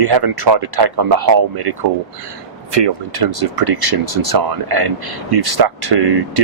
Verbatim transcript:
You haven't tried to take on the whole medical field in terms of predictions and so on, and you've stuck to